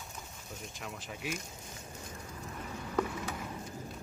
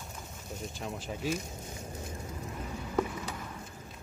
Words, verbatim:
Los echamos aquí.